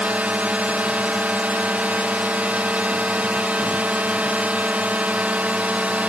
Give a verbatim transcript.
(no speech)